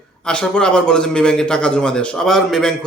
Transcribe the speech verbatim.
আসার পর আবার বলে যে মে ব্যাংকে টাকা জমা দিয়ে আসো, আবার মে ব্যাংক